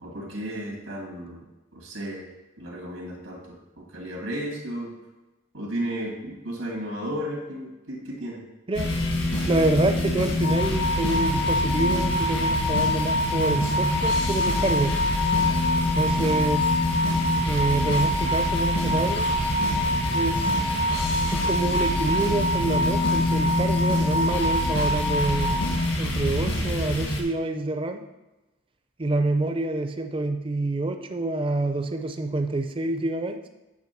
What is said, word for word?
Ma por qué tan, no sé, la recomiendas tanto? ¿Por calidad-precio? ¿O tiene cosas innovadoras? ¿Qué, qué, qué tiene? Mira, la verdad es que tú al final en un dispositivo tú terminas pagando más por el software que por el hardware. Entonces, eh, pero en este caso con este tablet es, es como un equilibrio entre los dos, entre el hardware normal, estamos hablando de entre ocho a doce gigabytes de RAM y la memoria de ciento veintiocho a doscientos cincuenta y seis gigabytes.